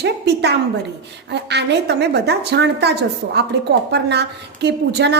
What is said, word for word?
છે પિતાંબરી. આને તમે બધા જાણતા જ હશો. આપણે કોપરના કે પૂજાના